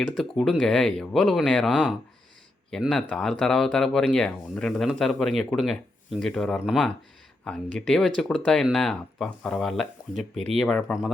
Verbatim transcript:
எடுத்து கொடுங்க. எவ்வளவு நேரம்? என்ன தார் தாராக தர போகிறீங்க? ஒன்று ரெண்டு தானே தர போகிறீங்க, கொடுங்க. இங்கிட்டு வர வரணுமா? அங்கிட்டே வச்சு கொடுத்தா என்ன? அப்பா பரவாயில்ல, கொஞ்சம் பெரிய வாழைப்பழமாக தான்